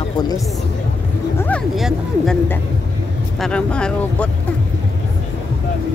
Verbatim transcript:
Pulis. Ah, yan, ang ganda. Parang mga robot.